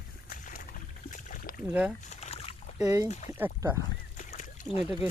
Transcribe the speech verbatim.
এই একটা এটাকে